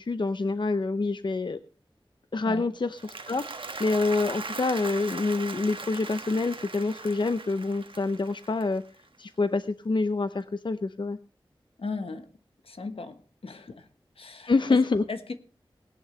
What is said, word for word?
études en général, heu, oui, je vais Ouais. ralentir sur ça. Mais, heu, en tout cas, heu, mes mes projets personnels, c'est tellement ce que j'aime que bon, ça me dérange pas, heu, si je pouvais passer tous mes jours à faire que ça, je le ferais. Ah, sympa. Est-ce est-ce que